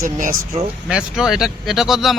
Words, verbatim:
Maestro Maestro এটা এটা কত দাম